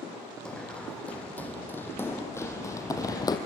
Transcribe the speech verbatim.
(no speech)